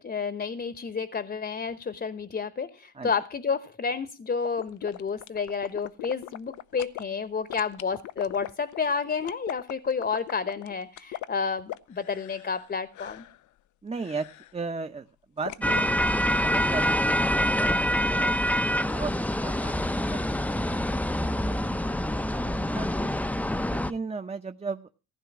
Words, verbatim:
अ, नई-नई चीज़ें कर रहे हैं सोशल मीडिया पे, हाँ तो जी। आपके जो फ्रेंड्स जो जो दोस्त वगैरह जो फ़ेसबुक पे थे, वो क्या व्हाट्स व्हाट्सएप पे आ गए हैं या फिर कोई और कारण है अ, बदलने का प्लेटफ़ॉर्म? नहीं एक्च अ अ, बात ये है कि बहुत सारी चीज़ें हैं जो एक्चुअली पॉज़िटिव हैं और नेगेटिव भी हैं। तो दोनों ही चीज़ें हैं। लेकिन मैं जब-जब